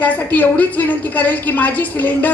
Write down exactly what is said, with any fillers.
त्यासाठी एवढीच विनंती करेल की माझी सिलेंडर